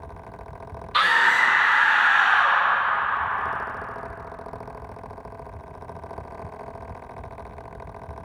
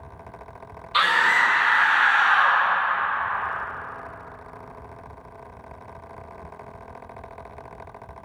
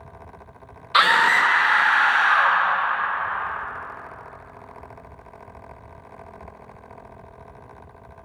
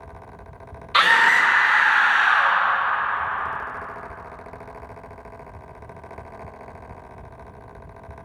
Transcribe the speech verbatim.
(no speech)